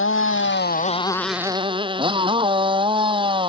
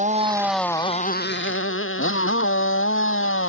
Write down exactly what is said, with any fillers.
Oh.